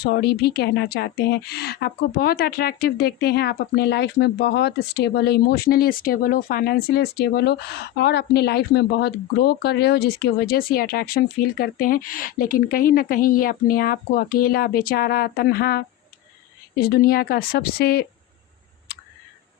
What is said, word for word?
Sorry भी कहना चाहते हैं। आपको बहुत अट्रैक्टिव देखते हैं, आप अपने लाइफ में बहुत स्टेबल हो, इमोशनली स्टेबल हो, फाइनेंशियली स्टेबल हो और अपने लाइफ में बहुत ग्रो कर रहे हो, जिसकी वजह से अट्रैक्शन फील करते हैं। लेकिन कहीं ना कहीं ये अपने आप को अकेला, बेचारा, तन्हा, इस दुनिया का सबसे